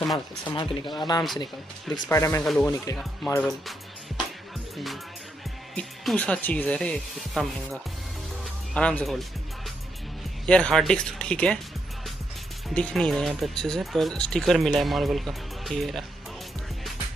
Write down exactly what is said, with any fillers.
संभाल संभाल के निकल, आराम से निकल। देख स्पाइडरमैन का लोगो निकलेगा, मार्वल। इतू सा चीज़ है रे, इतना महंगा। आराम से खोल यार। हार्ड डिस्क तो ठीक है, दिख नहीं रहा यहाँ पे अच्छे से, पर स्टिकर मिला है मार्वल का। ये रहा,